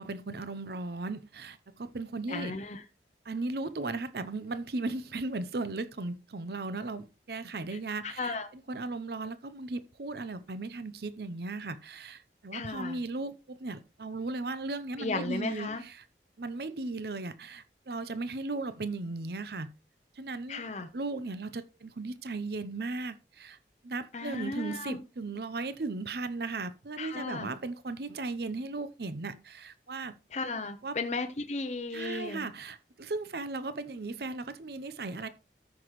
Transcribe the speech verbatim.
เป็นคนอารมณ์ร้อน แล้วก็เป็นคนทอี่ า อันนี้รู้ตัวนะคะ แต่บาง บางที มัน เป็นเหมือนส่วนลึกของ ของเราเนาะ เราแก้ไขได้ยาก ค่เป็นะ คนอารมณ์ร้อน แล้วก็บางทีพูดอะไรออกไปไม่ทันคิด อย่างเงี้ยค่ะ แต่วค่า่พอมีะ ลูกปุ๊บเนี่ย เรารู้เลยว่าเรื่องเนี้เยมันไมปลี่ยน่ดเลยี ไหมคะ? มันไม่ดีเลยอะ เราจะไม่ให้ลูกเราเป็นอย่างงี้อะค่ะ ฉะนั้นค่ะ ลูกเนี่ยเราจะเป็นคนที่ใจเย็นมาก นับ อหนึ่ง ถึง สิบ า ถึง ร้อย ถึง พัน น่ะค่ะ เพื่อคที่จะ่แบบว่าะ เป็นคนที่ใจเย็นให้ลูกเห็นน่ะว่า ค่ะ ว่า เป็นแม่ที่ดี ใช่ค่ะ ซึ่งแฟนเราก็เป็นอย่างงี้ แฟนเราก็จะมีนิสัยอะไร